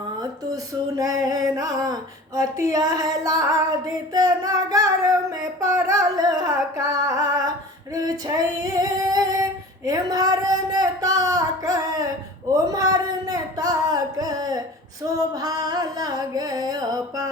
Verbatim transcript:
तू सुनैना अति आह्लादित नगर में पड़ल हकार छै, एम्हर ने ताक ओम्हर ने ताक शोभा लागे अपार।